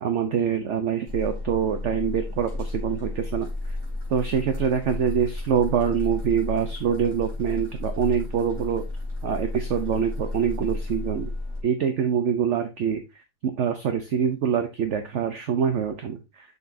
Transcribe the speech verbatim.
আমাদের লাইফে অত টাইম বের করা পসিবল হইতেছে না। তো সেই ক্ষেত্রে দেখা যায় যে স্লো বার্ন মুভি বা স্লো ডেভেলপমেন্ট বা অনেক বড় বড় এপিসোড বা অনেক অনেকগুলো সিজন, এই টাইপের মুভিগুলো আর কি, সরি সিরিজগুলো আর কি দেখার সময় হয়ে ওঠে না।